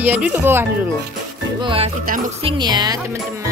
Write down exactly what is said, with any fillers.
Ya, duduk bawah dulu. Duduk bawah, kita unboxing ya, teman-teman.